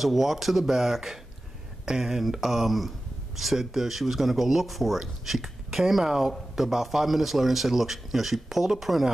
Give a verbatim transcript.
So walked to the back and um, said that she was going to go look for it. She came out about five minutes later and said, look, you know, she pulled a printout.